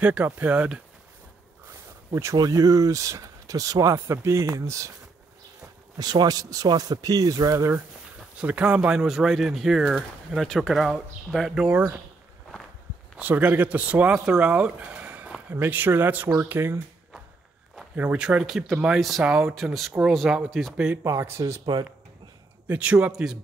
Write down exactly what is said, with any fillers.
pickup head, which we'll use to swath the beans, or swath, swath the peas rather. So the combine was right in here, and I took it out that door. So we've got to get the swather out and make sure that's working. You know, we try to keep the mice out and the squirrels out with these bait boxes, but they chew up these